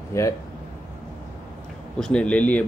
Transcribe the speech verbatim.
यह उसने ले लिए